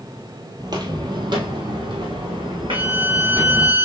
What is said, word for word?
(no speech)